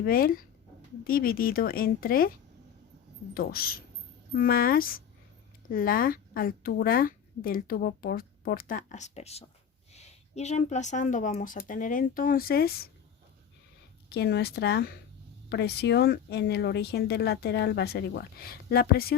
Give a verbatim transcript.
nivel dividido entre dos, más la altura del tubo por, porta aspersor. Y reemplazando vamos a tener entonces que nuestra presión en el origen del lateral va a ser igual. La presión